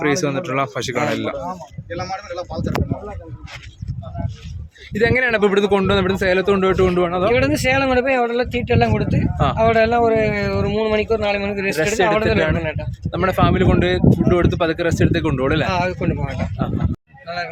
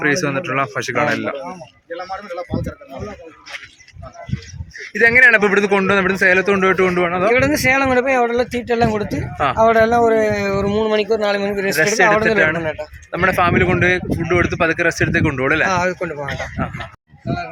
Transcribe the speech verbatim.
Price വന്നിട്ടുള്ള പശുക്കളെല്ലാം. ഇതെങ്ങനെയാണ് ഇപ്പൊ ഇവിടുന്ന് കൊണ്ടുവന്ന് ഇവിടുന്ന് സേലത്ത് കൊണ്ടുപോയിട്ട് കൊണ്ടുപോകണം? അതോ ഇവിടുന്ന് സേലം കൊണ്ടുപോയി അവിടെ തീറ്റെല്ലാം കൊടുത്ത് അവിടെ എല്ലാം ഒരു ഒരു മൂന്ന് മണിക്കൂർ നാല് മണിക്കൂർ റെസ്റ്റ് എടുത്തിട്ടാണ് നമ്മുടെ ഫാമിൽ കൊണ്ടുപോയി ഫുഡ് കൊടുത്ത് പതുക്കെ റെസ്റ്റ് എടുത്തേക്ക് കൊണ്ടുപോകും അല്ലേ? കൊണ്ടുപോകാം.